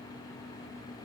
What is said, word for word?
(no speech)